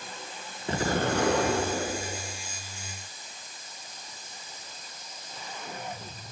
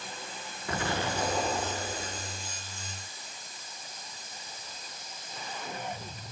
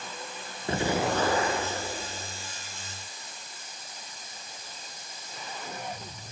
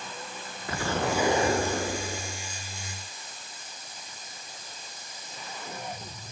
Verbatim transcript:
(no speech)